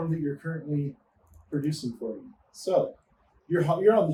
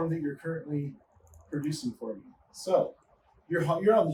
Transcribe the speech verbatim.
that you're currently producing for me. So you're you're on the